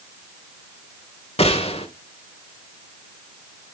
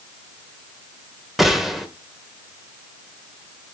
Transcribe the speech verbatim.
(no speech)